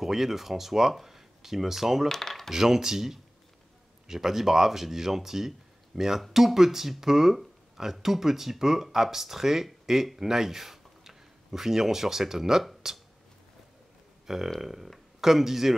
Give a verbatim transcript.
courrier de François qui me semble gentil. J'ai pas dit brave, j'ai dit gentil, mais un tout petit peu, un tout petit peu abstrait et naïf. Nous finirons sur cette note. Euh, comme disait le